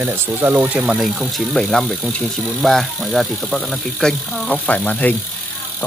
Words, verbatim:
Đây là số Zalo trên màn hình không chín bảy năm bảy không chín chín bốn ba. Ngoài ra thì các bác đăng ký kênh góc phải màn hình.